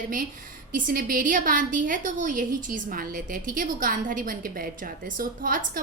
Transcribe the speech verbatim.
में किसी ने बेड़ियाँ बांध दी है तो वो यही चीज़ मान लेते हैं, ठीक है, वो गांधारी बन के बैठ जाते हैं। सो थॉट्स का